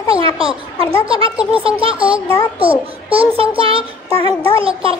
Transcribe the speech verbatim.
देखो यहाँ पे, और दो के बाद कितनी संख्या, एक दो तीन, तीन संख्या है तो हम दो लिख कर